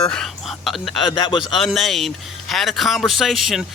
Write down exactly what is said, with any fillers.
uh, that was unnamed had a conversation